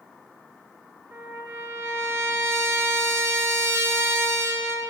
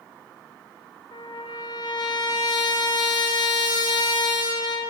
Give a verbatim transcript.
(no speech)